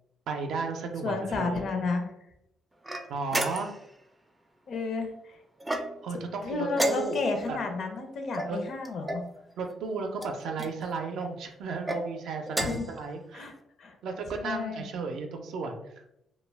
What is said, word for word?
ไปได้สะดวกสวนสาธารณะหรอเออเออจะต้องมีรถตู้เราแก่ขนาดนั้นจะอยากไปห้างเหรอรถตู้แล้วก็แบบสไลด์สไลด์ลงใช่ไหมลงวีแชร์สไลด์สไลด์แล้วก็นั่งเฉยๆอยู่ตรงสวน